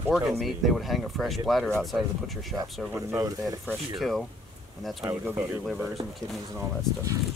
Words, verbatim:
organ meat, they would hang a fresh bladder outside of the butcher shop so everyone knew that they had a fresh kill, and that's when you go get your livers and kidneys and all that stuff.